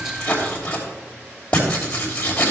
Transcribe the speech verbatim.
(no speech)